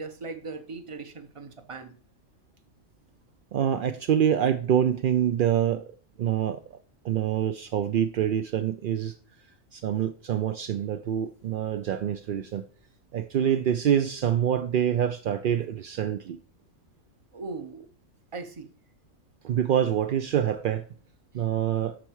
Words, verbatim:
just like the tea tradition from Japan. Uh, actually, I don't think the uh, uh, Saudi tradition is some somewhat similar to uh, Japanese tradition. Actually, this is somewhat they have started recently, Oh, I see. because what is to happen? Uh,